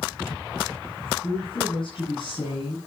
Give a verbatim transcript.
Who feels to be saved?